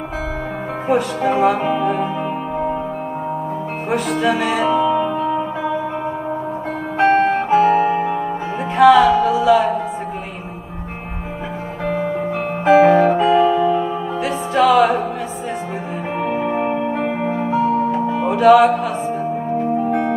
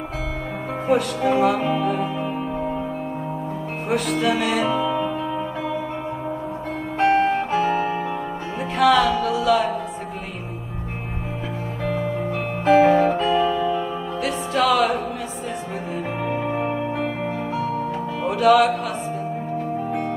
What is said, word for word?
Første mandag, første mænd. The candlelights are gleaming. This darkness is within. Oh, dark husband.